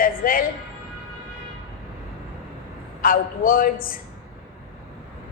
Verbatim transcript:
as well. Outwards.